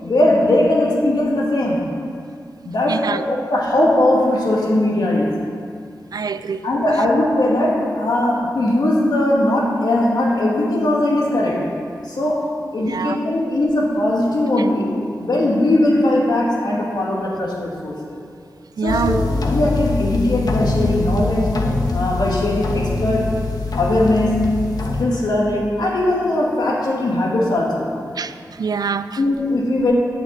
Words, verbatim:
where they can experience the same. That's, yeah. that's how powerful social media is. I agree. And I would say that uh, to use the not uh, not everything online is correct. So education yeah. is a positive only when we verify facts and follow the trusted source. So yeah. we are educated by sharing knowledge, uh, by sharing expert awareness, skills learning, and even the fact checking habits also. Yeah. If we went